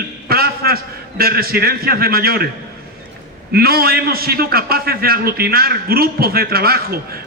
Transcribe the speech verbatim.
plazas de residencias de mayores. No hemos sido capaces de aglutinar grupos de trabajo